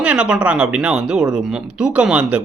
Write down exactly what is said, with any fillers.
என்ன பண்றாங்க அப்படின்னா வந்து ஒரு தூக்கம் அந்த